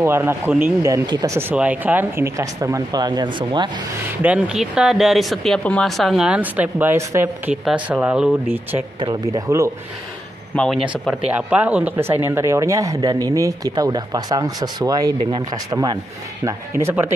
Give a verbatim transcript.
warna kuning dan kita sesuaikan. Ini customer pelanggan semua. Dan kita dari setiap pemasangan step by step kita selalu dicek terlebih dahulu maunya seperti apa untuk desain interiornya, dan ini kita udah pasang sesuai dengan customer. Nah, ini seperti